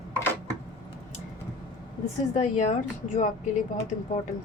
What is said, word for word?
this is the year जो आपके लिए बहुत इम्पोर्टेंट